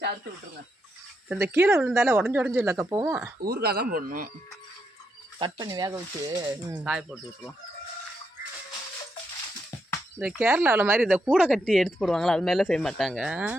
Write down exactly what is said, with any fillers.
அறுத்து விட்டுருங்க. இந்த கீழே விழுந்தாலே உடஞ்சி உடஞ்சி இல்லைக்கா போவோம். ஊறுகாய் தான் போடணும். கட் பண்ணி வேக வச்சு காய போட்டு விட்டுருவோம். இந்த கேரளாவில் மாதிரி இந்த கூடை கட்டி எடுத்து போடுவாங்களா, அது மாதிரிலாம் செய்ய மாட்டாங்க.